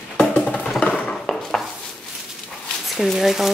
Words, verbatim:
It's gonna be like all